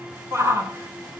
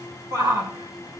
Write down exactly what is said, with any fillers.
Wow.